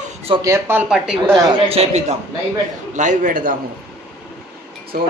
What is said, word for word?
So కేపాల్ పట్టి కూడా చేపిద్దాం, లైవ్ పెడదాము. సో